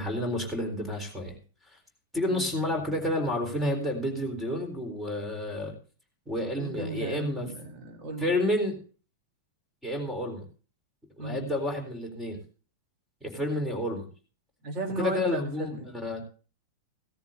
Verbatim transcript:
حلينا مشكلة الدفاع شوية. تيجي نص الملعب كده كده المعروفين، هيبدأ بيدري وديونج و وإلم... يا بيلينجهام إما آه، اولمو. فيرمين يا إما أولمو. ما مم. هيبدأ بواحد من الاتنين، يا فيرمين يا أولمو. انا شايف ان وكده هو كده يبدأ الهجوم بفيرمين. آه،